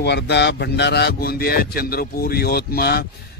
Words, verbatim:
Wardha, Bhandara, Gondia, Chandrapur, Yavatmal,